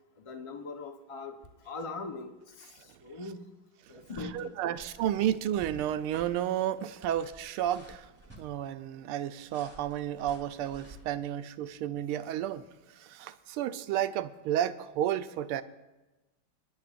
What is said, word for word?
The number of are alarming. So frustrating. As for me too, you know, you know, I was shocked uh, when I saw how many hours I was spending on social media alone. So it's like a black hole for time.